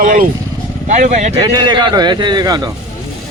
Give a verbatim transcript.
વાળું કાઢો ભાઈ હેઠે કાઢો હેઠે કાઢો